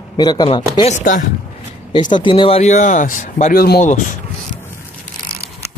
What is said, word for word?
Mira, carnal, esta, esta tiene varias, varios modos.